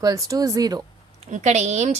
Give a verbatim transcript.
Equals to zero. ఇక్కడ ఏం